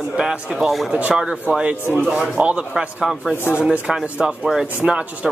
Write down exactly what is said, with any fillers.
basketball with the charter flights and all the press conferences and this kind of stuff, where it's not just a